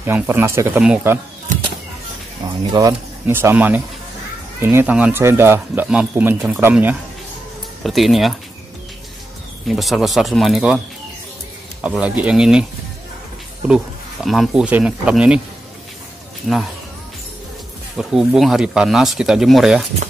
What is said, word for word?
yang pernah saya ketemukan. Nah ini kawan, ini sama nih. Ini tangan saya udah tidak mampu mencengkramnya seperti ini ya. Ini besar-besar semua nih kawan. Apalagi yang ini, aduh tak mampu saya mencengkramnya nih. Nah berhubung hari panas kita jemur ya.